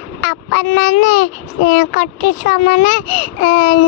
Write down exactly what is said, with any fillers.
आपण ମାନେ କଟି ଛୁଆ ମାନେ